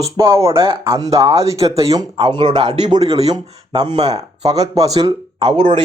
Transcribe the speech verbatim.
புஷ்பாவோட அந்த ஆதிக்கத்தையும் அவங்களோட அடிபொடிகளையும் நம்ம ஃபகத் பாசில் அவருடைய